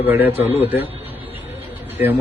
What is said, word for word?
गाड्या चालू होत्या त्यामुळे